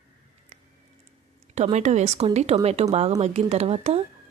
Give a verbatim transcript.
Tomato వేసుకోండి. Tomato బాగా మగ్గిన తర్వాత